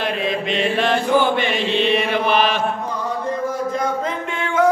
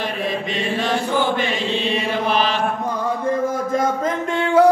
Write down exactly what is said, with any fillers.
बेला शोभे हिरवा